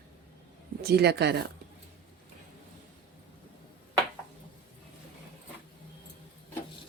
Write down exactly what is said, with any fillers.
జీలకర్ర,